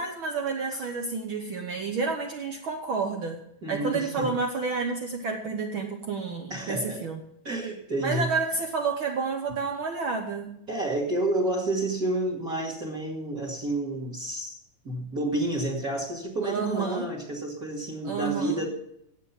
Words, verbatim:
faz umas avaliações assim de filme, aí geralmente a gente concorda. Aí quando ele falou mal, eu falei, ah, não sei se eu quero perder tempo com esse filme. Entendi. Mas agora que você falou que é bom, eu vou dar uma olhada. É, é que eu, eu gosto desses filmes mais também, assim, bobinhos, entre aspas, de comédia uhum. romântica, essas coisas assim uhum. da vida